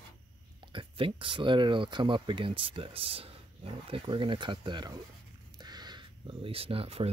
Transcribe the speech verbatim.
I think so that it'll come up against this. I don't think we're going to cut that out. At least not for